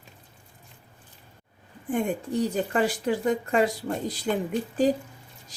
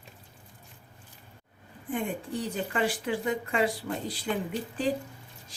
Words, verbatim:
Evet, iyice karıştırdık. Karışma işlemi bitti.